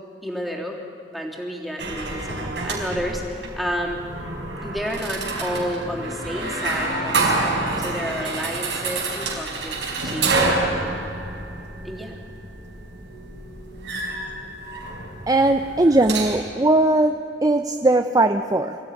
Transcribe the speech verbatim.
y Madero, Pancho Villa, and others, um, they're not all on the same side all the time. So there are alliances and conflicts between them. And yeah. And in general, what is they're fighting for?